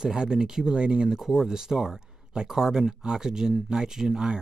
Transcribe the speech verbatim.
that had been accumulating in the core of the star, like carbon, oxygen, nitrogen, iron.